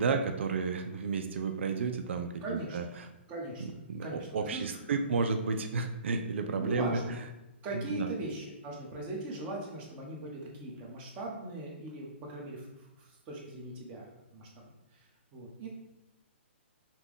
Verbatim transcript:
Да, которые вместе вы пройдете, там какие-то, Конечно, конечно, м, о конечно. общий стыд, может быть, или проблемы. Неважно. Какие-то Да. вещи должны произойти. Желательно, чтобы они были такие прям масштабные или, по крайней мере, ф ф с точки зрения тебя масштабные. Вот. И